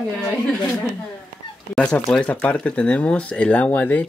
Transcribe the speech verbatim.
Gracias por esta parte tenemos el agua de